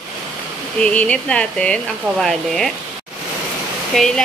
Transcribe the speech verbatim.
Iinit natin ang kawali. Kailangan